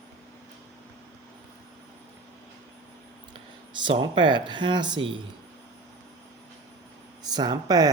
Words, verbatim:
สองแปดห้าสี่ สามแปด